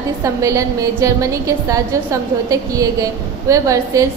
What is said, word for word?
सम्मेलन में जर्मनी के साथ जो समझौते किए गए वे वर्सेल्स